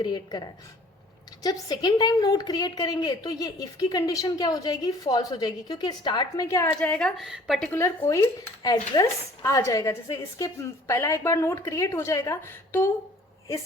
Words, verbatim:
Create करा है। जब सेकेंड टाइम नोड क्रिएट करेंगे तो ये इफ़ की कंडीशन क्या हो जाएगी, फॉल्स हो जाएगी, क्योंकि स्टार्ट में क्या आ जाएगा, पर्टिकुलर कोई एड्रेस आ जाएगा। जैसे इसके पहला एक बार नोड क्रिएट हो जाएगा तो